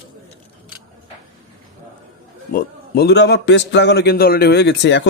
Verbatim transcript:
বন্ধুরা আমার পেস্ট লাগানো কিন্তু অলরেডি হয়ে গেছে। এখন